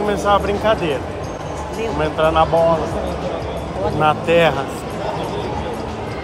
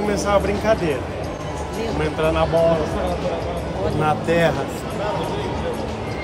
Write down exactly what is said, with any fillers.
Começar a brincadeira. Vamos entrar na bola, na terra.